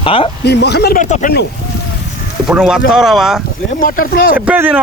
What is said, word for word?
నీ మొహం మీద పెడతా పెన్ను. ఇప్పుడు నువ్వు వస్తావు రావా? ఏం మాట్లాడుతున్నావు? చెప్పేది